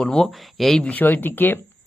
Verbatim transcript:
বলবো এই বিষয়টিকে